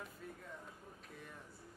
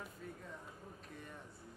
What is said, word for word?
fica porque às vezes